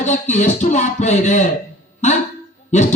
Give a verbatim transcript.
ಅದಕ್ಕೆ ಎಷ್ಟು ಮಹತ್ವ ಇದೆ, ಎಷ್ಟು